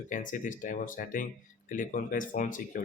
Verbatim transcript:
You can see this type of setting. Click on guys phone security.